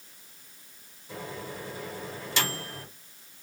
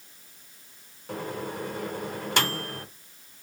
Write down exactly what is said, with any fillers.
(no speech)